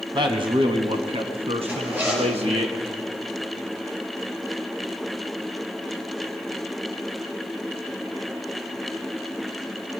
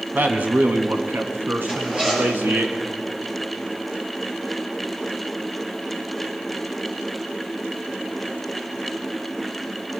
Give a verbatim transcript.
That is really what kept the curse lazy.